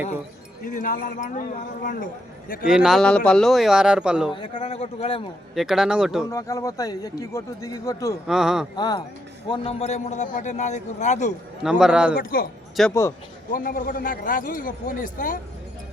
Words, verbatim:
ఇది నాలుగు నాలుగు పండ్లు ఆరు పండ్లు ఈ నాలుగు నాలుగు పళ్ళు ఈ ఆరు పళ్ళు ఎక్కడైనా కొట్టు గడేమో ఎక్కడైనా కొట్టు రెండు రకాలు పోతాయి ఎక్కి కొట్టు దిగి కొట్టు ఫోన్ నంబర్ ఏముండదు పట్టే నా దగ్గర రాదు నంబర్ రాదు చెప్పు ఫోన్ నంబర్ కూడా నాకు రాదు ఇక ఫోన్ ఇస్తా